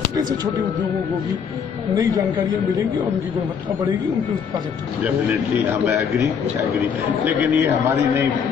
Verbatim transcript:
छोटे से छोटे उद्योगों को भी नई जानकारियां मिलेंगी और उनकी गुणवत्ता बढ़ेगी, उनके उत्पादकता। डेफिनेटली हम एग्री एग्री लेकिन ये हमारी नहीं